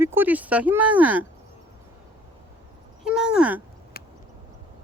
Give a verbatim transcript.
불꽃 있어. 희망아, 희망아.